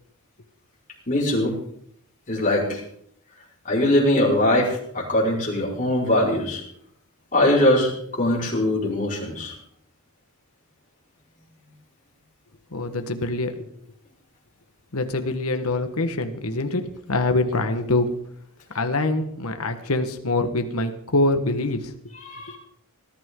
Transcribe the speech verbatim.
Me too. It's like, are you living your life according to your own values? Or are you just going through the motions? Oh, that's a brilliant that's a billion dollar question, isn't it? I have been trying to align my actions more with my core beliefs.